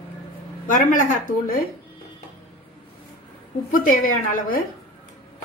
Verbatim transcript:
வரமிளகாய் தூள், உப்பு தேவையான அளவு,